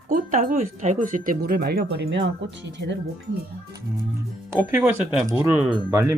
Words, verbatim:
꽃 달고, 달고 있을 때 물을 말려버리면 꽃이 제대로 못 핍니다. 음, 꽃 피고 있을 때 물을 말리면